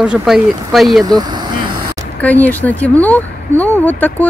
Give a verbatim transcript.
Уже поеду. Конечно, темно, но вот такой